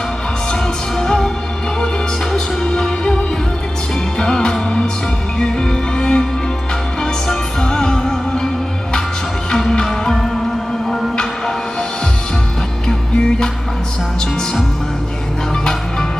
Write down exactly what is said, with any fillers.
散盡十萬夜那